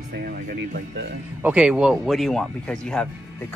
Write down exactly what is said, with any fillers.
saying like I need like the. Okay, well, what do you want? Because you have